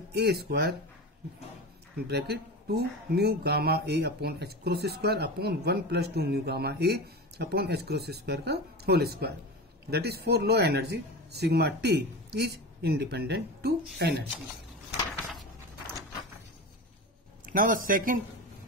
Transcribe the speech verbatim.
A square bracket to mu gamma A upon H cross square upon one plus two mu gamma A upon H cross square का whole square. That is for low energy sigma T is independent to energy. Now the second